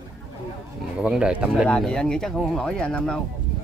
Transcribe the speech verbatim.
Có vấn đề tâm linh thì anh nghĩ chắc không, không nổi với anh Năm đâu.